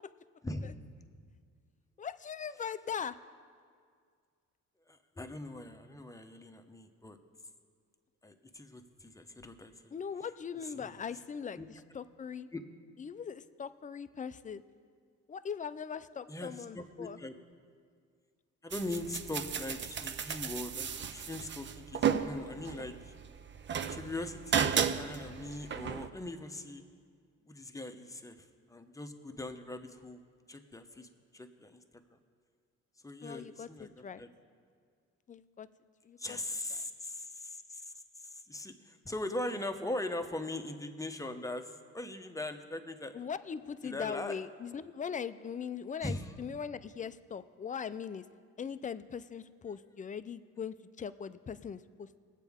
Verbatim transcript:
What do you mean by that? I don't know why. I don't know why you're yelling at me, but I, it is what it is. I said what I said. No, what do you mean by I seem like stalkery? You a stalkery person. What if I've never stalked Yes, someone before? stalking. Like I don't mean stalk like you or like extreme stalking. people. No, I mean like curiosity. Like, me or let me even see who this guy is, self, and just go down the rabbit hole, check their Facebook, check their Instagram. So yeah, No, you it got seems like it that right. type. You've got it. You got it right. Yes. You see. So wait, why are you now? For, why are you now for me indignation? That's what do you mean by indignation? What you put Did it I that lie? way is not when I mean when I to me when I hear stop. What I mean is anytime the person is post, you're already going to check what the person is posting.